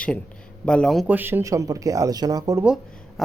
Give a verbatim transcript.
বা long question সম্পর্কে আলোচনা করব।